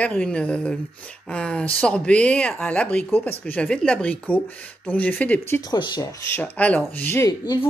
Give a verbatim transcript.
une, euh, un sorbet à l'abricot parce que j'avais de l'abricot. Donc j'ai fait des petites recherches. Alors j'ai, il vous